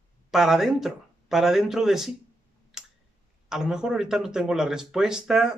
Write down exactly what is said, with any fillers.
para adentro, para adentro de sí. A lo mejor ahorita no tengo la respuesta,